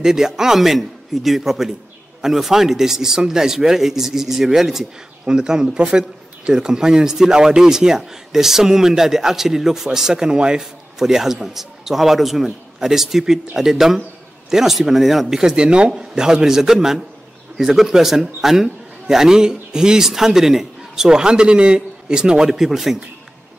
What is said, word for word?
They, there are men who do it properly. And we find it. This is something that is, real, is, is, is a reality. From the time of the Prophet to the companions, still our days here. There's some women that they actually look for a second wife for their husbands. So how about those women? Are they stupid? Are they dumb? They're not stupid and they're not. Because they know the husband is a good man. He's a good person. And yani, he's handling it. So handling it is not what the people think.